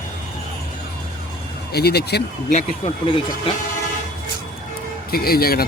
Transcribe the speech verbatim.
এই যে দেখছেন ব্ল্যাক স্পট পড়ে গেছে একটা, ঠিক এই জায়গাটা।